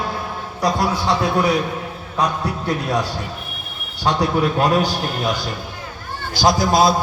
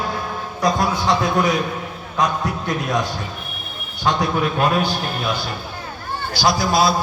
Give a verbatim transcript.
তখন সাথে করে কার্তিককে নিয়ে আসেন, সাথে করে গণেশকে নিয়ে আসেন, সাথে মা